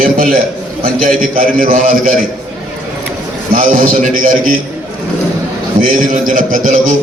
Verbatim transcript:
వేంపల్లె పంచాయతీ కార్యనిర్వహణాధికారి నాగభూషణ్ రెడ్డి గారికి, వేదిక నుంచిన పెద్దలకు,